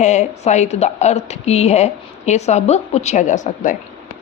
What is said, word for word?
ਹੈ, ਸਾਹਿਤ ਦਾ ਅਰਥ ਕੀ ਹੈ, ਇਹ ਸਭ ਪੁੱਛਿਆ ਜਾ ਸਕਦਾ ਹੈ।